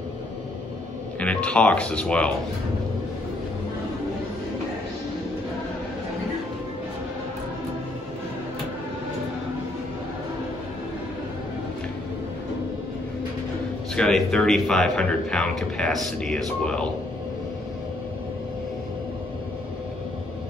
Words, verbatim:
And it talks as well. It's got a thirty-five hundred pound capacity as well.